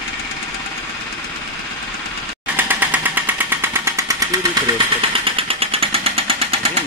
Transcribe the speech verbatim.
Перекресток.